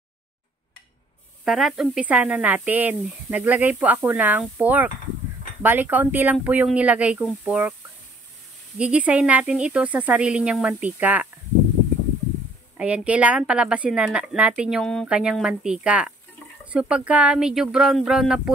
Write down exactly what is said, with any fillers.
Tara't umpisa na natin. Naglagay po ako ng pork. Bali kaunti lang po yung nilagay kong pork. Gigisahin natin ito sa sarili niyang mantika. Ayan, kailangan palabasin na natin yung kanyang mantika. So pagka medyo brown brown na po